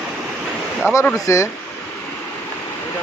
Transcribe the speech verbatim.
আবার উঠছে।